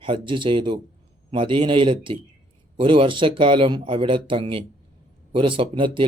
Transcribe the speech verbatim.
ഹജ്ജ് ചെയ്തു. മദീനയിലെത്തി. ഒരു വർഷക്കാലം അവിടെ തങ്ങി. ഒരു സ്വപ്നത്തിൽ